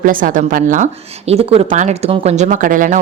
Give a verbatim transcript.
சாதம் பண்ணலாம். இதுக்கு ஒரு பேன் எடுத்துக்கோங்க. கொஞ்சமாக கடலைனா